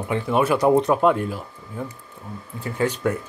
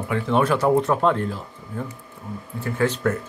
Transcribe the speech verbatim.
quarenta e nove já tá o outro aparelho, ó, tá vendo? Então a gente tem que ficar esperto.